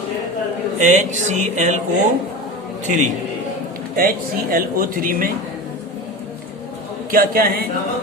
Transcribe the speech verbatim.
H C L O three. H C L O three में क्या क्या है?